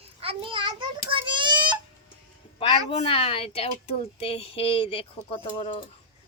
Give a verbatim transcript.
আমি আদর করি, পারবো না এটা তুলতে। এই দেখো কত বড়